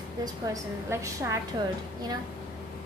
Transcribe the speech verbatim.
this person like shattered, you know.